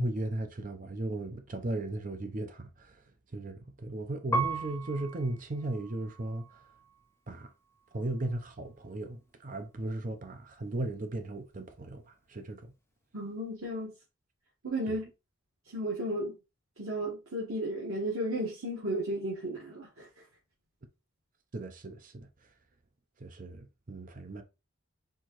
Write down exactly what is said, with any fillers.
会约他出来玩，就我找不到人的时候就约他，就这种。对，我会我会是就是更倾向于就是说把朋友变成好朋友，而不是说把很多人都变成我的朋友吧，是这种。哦，这样子，我感觉像我这种比较自闭的人，感觉就认识新朋友就已经很难了。是的，是的，是的，就是嗯，反正嘛，